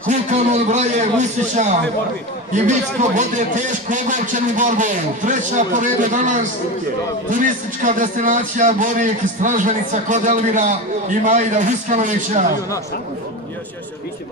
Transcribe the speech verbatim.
Čekamo Braje Vusića i Vicko vode tešku ogorčenu borbu. Treća po redu danas turistička destinacija Borik, stražvenica kod Elvira i Majda Huskanovića.